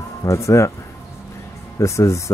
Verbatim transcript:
That's it. This is